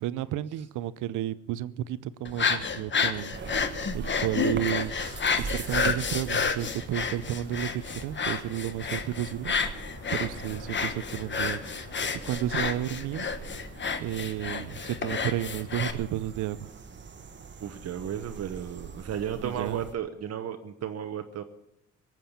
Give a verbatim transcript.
Pues no aprendí, como que le puse un poquito como de sentido común. El cual es estar tomando siempre agua. Usted puede estar tomando lo que quiera, puede ser lo más fuerte posible, pero usted siempre está tomando agua. Y cuando se va a dormir, eh, se toma por ahí unos dos o tres vasos de agua. Uf, yo hago eso, pero, o sea, yo no Y tomo ya, agua, to- yo no hago- no tomo agua to-